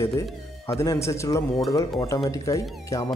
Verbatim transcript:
ചെയ്ത് അതിനനുസരിച്ചുള്ള മോഡുകൾ ഓട്ടോമാറ്റിക്കായി ക്യാമറ